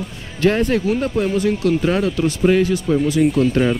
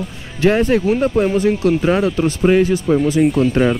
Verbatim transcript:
Ya de segunda podemos encontrar otros precios, podemos encontrar